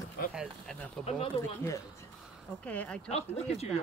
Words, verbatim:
has enough of both of the one. kids. Okay, I took oh, three of them.